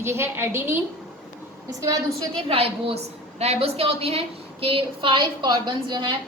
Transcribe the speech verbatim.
ये है एडिनिन। इसके बाद दूसरी होती है राइबोस। राइबोस क्या होती है कि फाइव कार्बन जो हैं